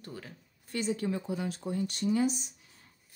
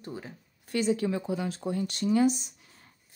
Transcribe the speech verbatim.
Fiz aqui o meu cordão de correntinhas,